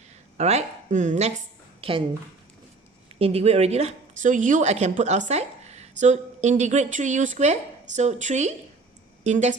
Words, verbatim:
Alright, mm, next can integrate already lah. So u I can put outside. So integrate three u squared. So three, index